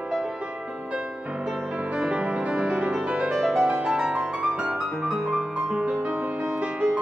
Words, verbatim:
(no speech)